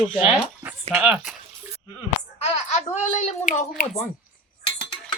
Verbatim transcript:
આ આ ડોયો લઈ લે મુનો હું મત ભાઈ